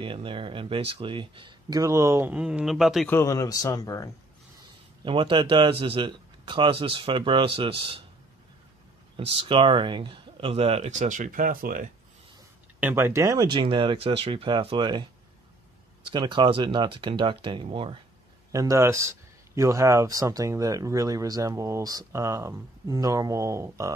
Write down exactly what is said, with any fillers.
in there and basically give it a little, mm, about the equivalent of a sunburn. And what that does is it causes fibrosis and scarring of that accessory pathway. And by damaging that accessory pathway, it's going to cause it not to conduct anymore. And thus, you'll have something that really resembles um, normal uh,